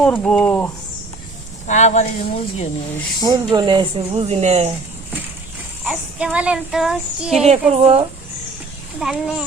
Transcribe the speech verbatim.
করবো আবার এই মুরগিও নিয়ে মুরগিও নিয়ে এসে বুঝি না আজকে বলেন তো কি করবো